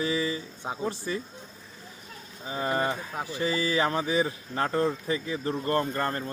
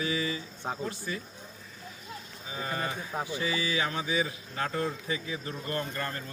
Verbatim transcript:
করছি। সেই আমাদের নাটোর থেকে দুর্গম গ্রামের